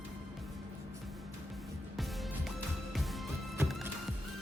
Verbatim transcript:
(no speech)